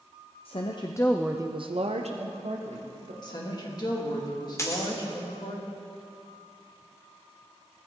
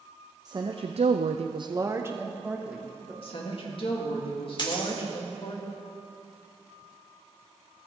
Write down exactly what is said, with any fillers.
Senator Dilworthy was large and portly. Senator Dilworthy was large and portly.